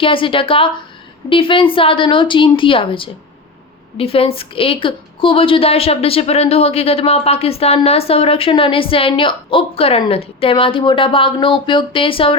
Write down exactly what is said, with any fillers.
એક્યાસી ટકા ડિફેન્સ સાધનો ચીનથી આવે છે. ડિફેન્સ એક ખૂબ જ ઉદાર શબ્દ છે, પરંતુ હકીકતમાં પાકિસ્તાનના સંરક્ષણ અને સૈન્ય ઉપકરણ નથી. તેમાંથી મોટા ભાગનો ઉપયોગ તે